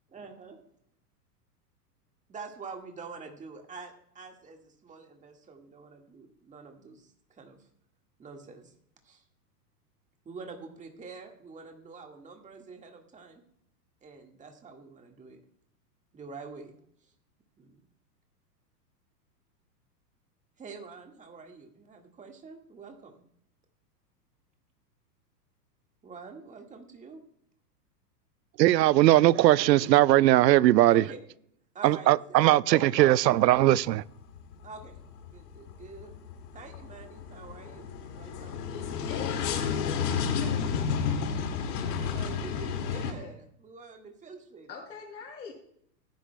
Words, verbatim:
Uh-huh. That's what we don't want to do. As, as as a small investor, we don't want to do none of those kind of nonsense. We want to go prepare. We want to know our numbers ahead of time, and that's how we want to do it, the right way. Mm. Hey, Ron, how are you? Do you have a question? Welcome. Ron, welcome to you. Hey, Howard. No, no questions. Not right now. Hey, everybody. Okay. I'm right. I, I'm out taking care of something, but I'm listening. Okay. Good, good, good. Hi, Imani. How are you? Good. We were on the field trip. Okay, nice.